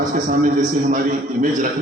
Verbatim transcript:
आज के सामने जैसे हमारी इमेज रखनी